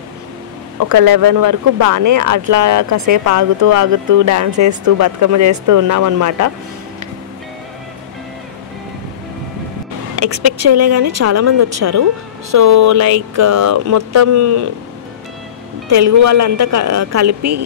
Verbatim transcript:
ఒక లెవెన్ వరకు బాగానే అట్లా కాసేపు ఆగుతూ ఆగుతూ డ్యాన్స్ చేస్తూ బతుకమ్మ చేస్తూ ఉన్నాం అన్నమాట. ఎక్స్పెక్ట్ చేయలే కానీ చాలామంది వచ్చారు. సో లైక్ మొత్తం తెలుగు వాళ్ళంతా కలిపి